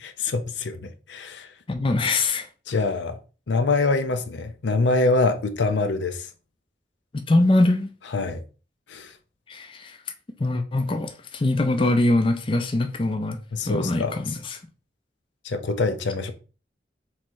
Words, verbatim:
そうっすよね。そうなんです。じゃあ、名前は言いますね。名前は歌丸です。歌丸。はい。うん、なんか聞いたことあるような気がしなくもない、でそうっはないすか。かもです。じゃあ答え言っちゃいましょう。